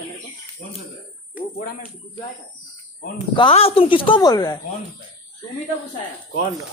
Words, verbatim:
वो बोरा में घुस जाएगा। कहाँ? तुम किसको बोल रहे हैं? तुम ही तो घुसाया। कौन?